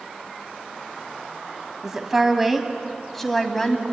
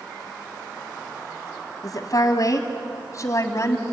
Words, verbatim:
Is it far away? Shall I run